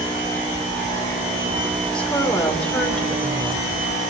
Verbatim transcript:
Miss Carlyle turned to the girl.